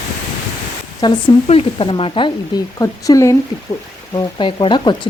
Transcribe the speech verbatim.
చాలా simple tip అన్నమాట ఇది, ఖర్చు లేని టిప్పు, రూపాయి కూడా ఖర్చు